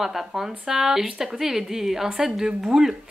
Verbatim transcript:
On va pas prendre ça. Et juste à côté il y avait des, un set de boules.